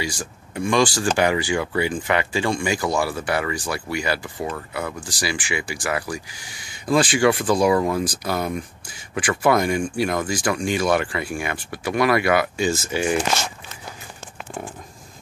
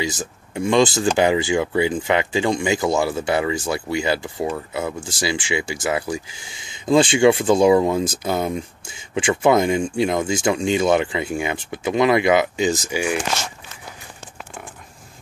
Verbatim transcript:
Most of the batteries you upgrade, in fact, they don't make a lot of the batteries like we had before uh, with the same shape exactly, unless you go for the lower ones, um, which are fine, and you know, these don't need a lot of cranking amps. But the one I got is a